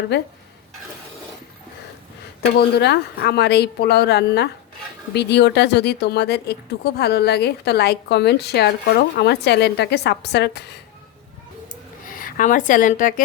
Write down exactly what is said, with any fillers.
পারবে। তো বন্ধুরা, আমার এই পোলাও রান্না ভিডিওটা যদি তোমাদের একটুকু ভালো লাগে তো লাইক কমেন্ট শেয়ার করো। আমার চ্যানেলটাকে সাবস্ক্রাইব আমার চ্যানেলটাকে